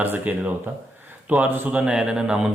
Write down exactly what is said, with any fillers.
अर्ज केलेला होता. तो अर्ज सुद्धा न्यायालयाने नामंजूर